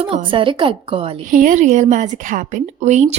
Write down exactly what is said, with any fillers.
ఒకసారి కలుపుకోవాలి. Here real magic happen. వేయించు